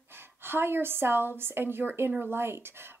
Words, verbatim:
higher selves and your inner light